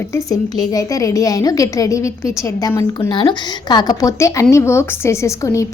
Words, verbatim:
సింప్లీగా అయితే రెడీ అయ్యాను. Get ready with me చేద్దాం అనుకున్నాను, కాకపోతే అన్ని వర్క్స్ చేసేసుకొని